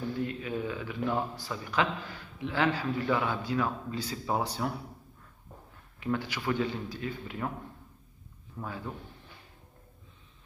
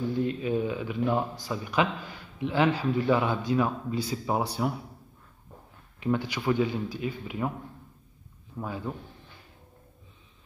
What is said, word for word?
اللي درنا سابقا. الان الحمد لله راه بدينا بلي سيباراسيون كما تشوفوا ديال الام دي اف بريون هما هادو.